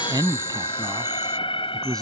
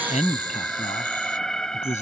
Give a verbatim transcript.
end cap now. It was